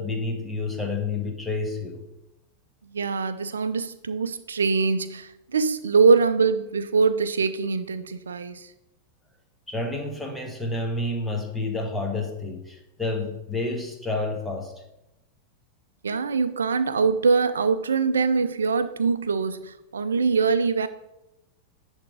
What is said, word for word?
beneath you suddenly betrays you. Yeah, the sound is too strange. This low rumble before the shaking intensifies. Running from a tsunami must be the hardest thing. The waves travel fast. Yeah, you can't outer outrun them if you're too close. Only early evac